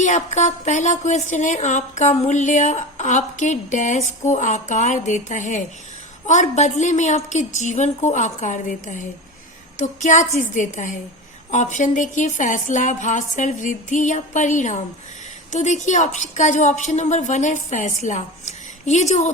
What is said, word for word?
ये आपका पहला क्वेश्चन है, आपका मूल्य आपके डैश को आकार देता है और बदले में आपके जीवन को आकार देता है। तो क्या चीज देता है? ऑप्शन देखिए, फैसला, भाषण, वृद्धि या परिणाम। तो देखिए ऑप्शन का जो ऑप्शन नंबर वन है फैसला। ये जो